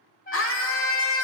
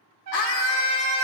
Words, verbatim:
(no speech)